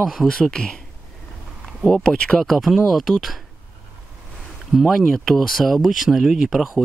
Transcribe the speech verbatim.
Высокий. Опачка, копнул, а тут монетоса. Обычно люди проходят.